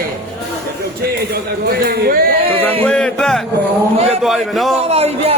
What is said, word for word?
ချေကျော်စံခွေကျော်စံခွေတက်ပြတ်သွားပြီမနော်